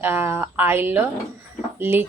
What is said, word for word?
ఆయిల్లో లీక్